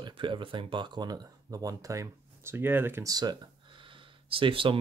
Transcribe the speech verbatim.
I put everything back on at the one time. So yeah, they can sit safe somewhere.